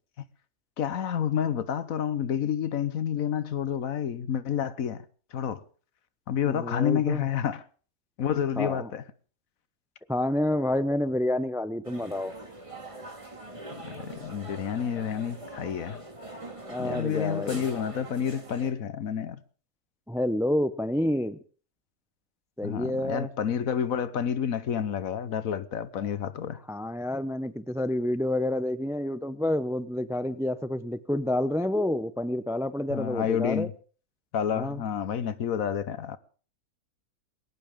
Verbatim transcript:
क्या है, मैं बता तो रहा हूँ, डिग्री की टेंशन ही लेना छोड़ दो भाई, मिल जाती है। छोड़ो। अब ये बताओ खाने वही में क्या तो। खाया। वो जरूरी खा बात है। खाने में भाई मैंने बिरयानी खा ली, तुम बताओ। बिरयानी बिरयानी खाई है। यार और मेरे क्या यहाँ भाई। पनीर बना था, पनीर पनीर खाया मैंने यार। हेलो पनीर। सही है हाँ यार, यार। पनीर का भी बड़ा, पनीर भी नकली आने लगा यार, डर लगता है पनीर खाते हुए। हाँ यार, मैंने कितनी सारी वीडियो वगैरह देखी है यूट्यूब पर, वो तो दिखा रहे कि ऐसा कुछ लिक्विड डाल रहे हैं, वो वो पनीर काला पड़ जा रहा था, हाँ वो बेकार आयोडीन। है। काला, हाँ हाँ भाई नकली बता दे रहे हैं यार।